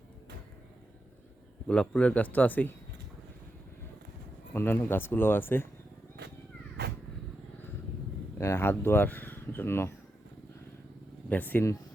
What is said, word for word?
গোলাপ ফুলের গাছ তো আছেই, অন্যান্য গাছগুলো আছে। হাত ধোয়ার জন্য বেসিন